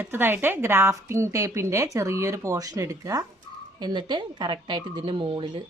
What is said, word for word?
അടുത്തതായിട്ട് ഗ്രാഫ്റ്റിംഗ് ടേപ്പിൻ്റെ ചെറിയൊരു പോർഷൻ എടുക്കുക. എന്നിട്ട് കറക്റ്റായിട്ട് ഇതിൻ്റെ മുകളിൽ